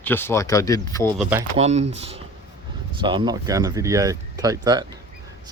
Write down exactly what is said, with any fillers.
just like I did for the back ones, so I'm not going to videotape that.